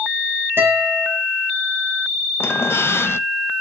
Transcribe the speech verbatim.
(no speech)